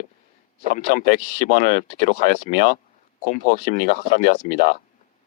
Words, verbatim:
삼천백십 원을 기록하였으며 공포심리가 확산되었습니다.